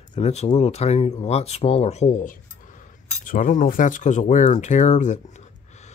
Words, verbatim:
and it's a little tiny, a lot smaller hole. So I don't know if that's because of wear and tear that